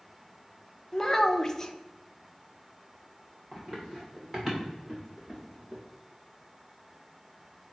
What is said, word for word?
Mouse.